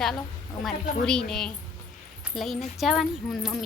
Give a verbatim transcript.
ચાલો અમારે પૂરીને લઈને જ જવાની હું મમ્મી